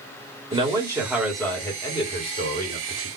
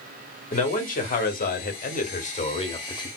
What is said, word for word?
Now when Scheherazade had ended her story up to